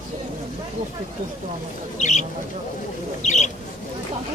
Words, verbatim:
Просто то, что она как-то